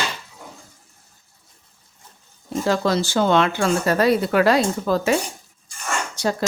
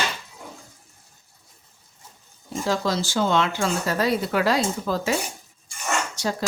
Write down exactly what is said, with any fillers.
ఇంకా కొంచెం వాటర్ ఉంది కదా, ఇది కూడా ఇంకిపోతే చక్కగా